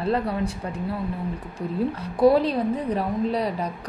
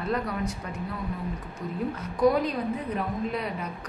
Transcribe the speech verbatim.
நல்லா கவனிச்சு பார்த்தீங்கன்னா ஒன்று உங்களுக்கு புரியும். கோழி வந்து கிரவுண்டில் டக்